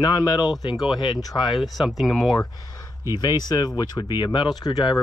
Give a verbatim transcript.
non-metal, then go ahead and try something more evasive, which would be a metal screwdriver.